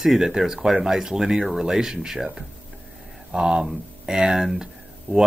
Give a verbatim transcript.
see that there's quite a nice linear relationship. Um, and what